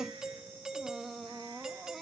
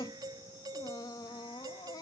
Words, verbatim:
(no speech)